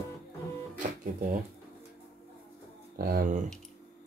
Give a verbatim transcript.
gitu ya. Dan